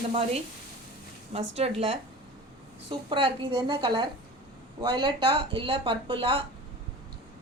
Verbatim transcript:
இந்த மாதிரி மஸ்டர்டில் சூப்பராக இருக்குது. இது என்ன கலர்? வயலட்டா இல்லை பர்பிளா